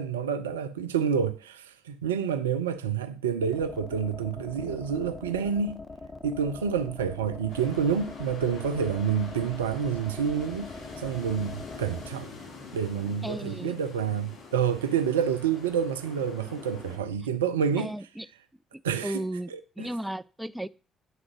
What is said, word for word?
nó đã, đã là quỹ chung rồi. Nhưng mà nếu mà chẳng hạn tiền đấy là của Tường, Tường đã giữ, giữ là quỹ đen đi, thì Tường không cần phải hỏi ý kiến của Nhúc, mà Tường có thể là mình tính toán, mình suy nghĩ, xong mình cẩn trọng để mà mình có thể biết được là ờ cái tiền đấy là đầu tư, biết đâu nó sinh lời mà không cần phải hỏi ý kiến vợ mình ấy. Ừ, nhưng mà tôi thấy